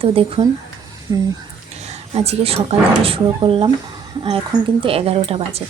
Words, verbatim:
তো দেখুন আজকে সকাল থেকে শুরু করলাম, এখন কিন্তু এগারোটা বাজে।